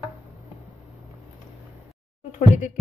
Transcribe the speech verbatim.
तो थोड़ी देर